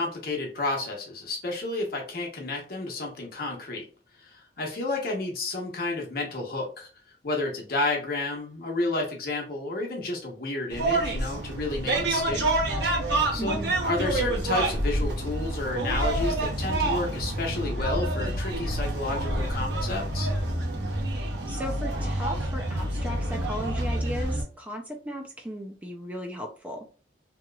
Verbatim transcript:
complicated processes, especially if I can't connect them to something concrete. I feel like I need some kind of mental hook, whether it's a diagram, a real-life example, or even just a weird image, you know, to really make Maybe it stick. Maybe a majority of them thought so what they were Are there certain types right. of visual tools or analogies that tend to work especially well for tricky psychological concepts? So for tough or abstract psychology ideas, concept maps can be really helpful.